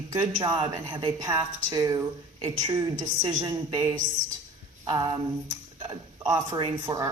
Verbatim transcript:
good job and have a path to a true decision-based um, offering for our